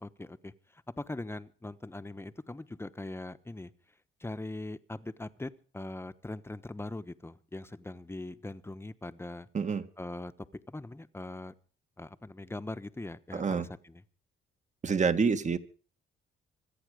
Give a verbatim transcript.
Oke oke. Apakah dengan nonton anime itu kamu juga kayak ini, cari update-update, eee, tren-tren terbaru gitu yang sedang digandrungi pada, Mhm. eee, topik apa namanya, eee eee, apa namanya, gambar gitu ya, eee, pada Heeh. saat ini? Bisa jadi sih.